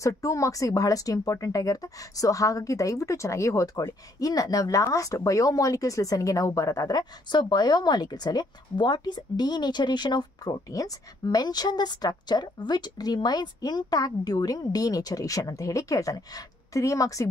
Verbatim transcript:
So two ಮಾರ್ಕ್ಸಿಗೆ ಬಹಳಷ್ಟು important ಆಗಿರುತ್ತೆ. So ಹಾಗಾಗಿ ದಯವಿಟ್ಟು ಚೆನ್ನಾಗಿ ಓದ್ಕೊಳ್ಳಿ. ಇನ್ನು ನಾವು ಲಾಸ್ಟ್ ಬಯೋಮಾಲಿಕ್ಯೂಲ್ಸ್ ಲೆಸನ್ಗೆ ನಾವು ಬರೋದಾದ್ರೆ, ಸೊ ಬಯೋಮಾಲಿಕ್ಯೂಲ್ಸ್ ಅಲ್ಲಿ what is ಡಿನೇಚರೇಷನ್ of proteins, mention the structure which remains intact during ಡಿನೇಚರೇಷನ್ ಅಂತ ಹೇಳಿ ಕೇಳ್ತಾನೆ. ತ್ರೀ ಮಾರ್ಕ್ಸಿಗೆ